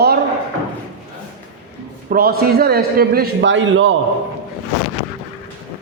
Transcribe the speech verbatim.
or procedure established by law